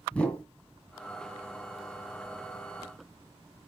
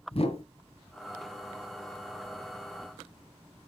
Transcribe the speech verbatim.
(no speech)